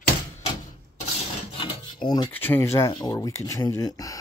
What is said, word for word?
owner could change that, or we can change it.